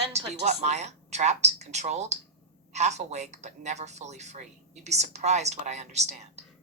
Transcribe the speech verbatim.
And be what, Maya? Trapped, controlled, half awake, but never fully free. You'd be surprised what I understand.